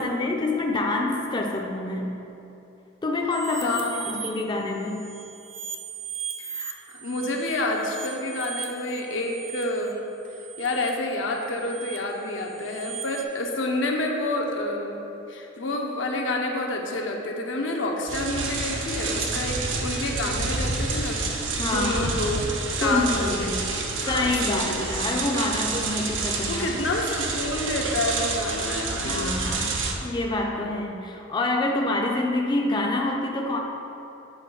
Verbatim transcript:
Sunday जिसमें dance कर सकूँ मैं। तुम्हें कौन सा पसंद है आजकल के गाने में? मुझे भी आजकल के गाने में एक, यार ऐसे याद करो तो याद नहीं आते हैं, पर सुनने में वो अ, वो वाले गाने बहुत अच्छे लगते थे। तुमने रॉकस्टार मूवी देखी है? उसका एक उनके गाने रहते थे ना, हाँ सुन लो सुन काम लो। करो। सही बात है यार, वो गाना तो मुझे वो पसंद है। कितना सुकून देता है वो गाना यार। हाँ ये बात तो है। और अगर तुम्हारी जिंदगी एक गाना होती तो कौन